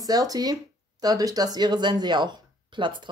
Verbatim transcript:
Celti, dadurch, dass ihre Sense ja auch Platz drauf